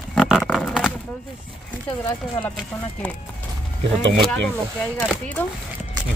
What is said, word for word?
Entonces, muchas gracias a la persona que, que se tomó el tiempo. Lo que haya sido.